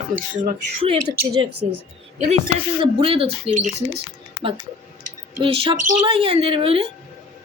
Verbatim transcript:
Siz bak şuraya tıklayacaksınız. Ya da isterseniz de buraya da tıklayabilirsiniz. Bak böyle şapka olan yerleri böyle